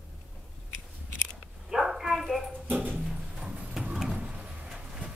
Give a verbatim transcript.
了解です。